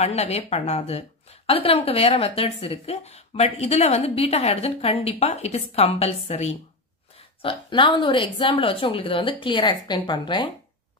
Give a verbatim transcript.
பண்ணவே பண்ணாது. அதுக்கு நமக்கு வேற மெத்தட்ஸ் இருக்கு. பட் இதுல வந்து பீட்டா ஹைட்ரஜன் கண்டிப்பா இட் இஸ் கம்பல்சரி. ஸோ நான் வந்து ஒரு எக்ஸாம்பிள் வச்சு உங்களுக்கு இதை வந்து கிளியரா எக்ஸ்பிளைன் பண்றேன்.